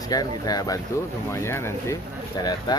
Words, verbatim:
Kita bantu semuanya, nanti kita data